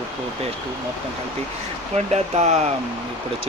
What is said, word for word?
ఉప్పు పేస్ట్ మొత్తం కలిపి వండేద్దాం. ఇప్పుడు